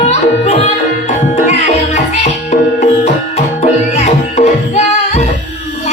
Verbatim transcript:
(no speech)